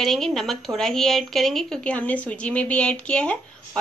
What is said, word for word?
करेंगे, नमक थोड़ा ही ऐड करेंगे क्योंकि हमने सूजी में भी ऐड किया है।